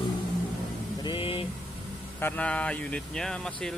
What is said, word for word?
Jadi karena unitnya masih